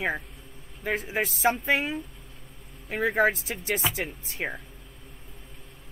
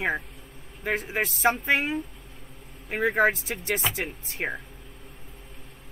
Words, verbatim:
here. There's, there's something in regards to distance here.